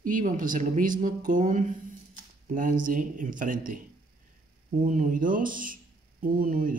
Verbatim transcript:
Y vamos a hacer lo mismo con las de enfrente. uno y dos, uno y dos.